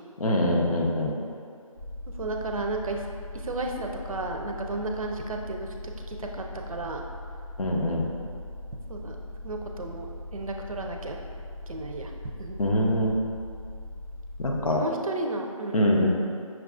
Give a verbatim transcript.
うんうんうんうん。そうだからなんかい忙しさとかなんかどんな感じかっていうのをちょっと聞きたかったから、うんうんそうだ、そのことも連絡取らなきゃいけないや。うん。なんもうか、一人の、うん、うんうん。